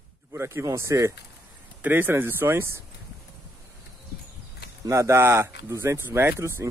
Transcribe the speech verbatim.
Por aqui vão ser três transições. Nadar duzentos metros em